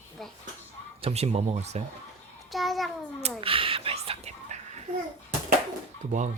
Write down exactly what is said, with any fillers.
네. 점심 뭐 먹었어요? 짜장면. 아, 맛있었겠다. 또 뭐 하고